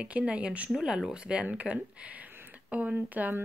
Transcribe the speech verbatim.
Kinder ihren Schnuller loswerden können. Und ähm,